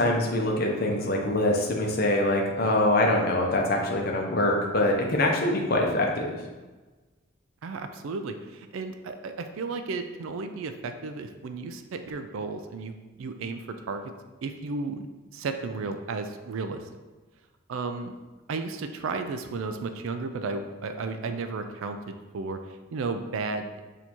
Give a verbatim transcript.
Sometimes we look at things like lists and we say like, "Oh, I don't know if that's actually gonna work," but it can actually be quite effective. Ah, absolutely. And I, I I feel like it can only be effective if when you set your goals and you you aim for targets, if you set them real as realistic. Um, I used to try this when I was much younger, but I I, I I never accounted for you know bad